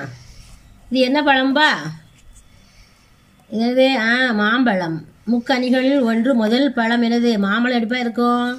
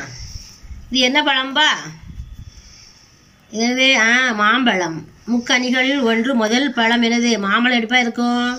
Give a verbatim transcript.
இது என்ன பழம்பா? என்னது? ஆ மாம்பழம். முக்கனிகளில் ஒன்று முதல் பழம் என்னது? மாம்பழம் எடுப்பா இருக்கும்.